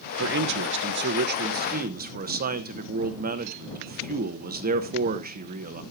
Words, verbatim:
Her interest in Sir Richmond's schemes for a scientific world management fuel was therefore, she realized,